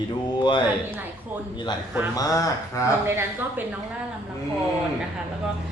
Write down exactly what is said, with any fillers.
ด้วยมีหลายคนมีหลายคนมากครับหนึ่งในนั้นก็เป็นน้องล่าลำละครนะคะแล้วก็